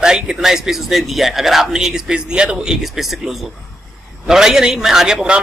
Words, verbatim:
कि कितना स्पेस उसने दिया है। अगर आपने एक स्पेस दिया तो वो एक स्पेस से क्लोज होगा। घबराइए नहीं, मैं आगे प्रोग्राम